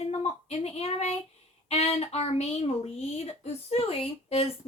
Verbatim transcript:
in the in the anime, and our main lead, Usui, is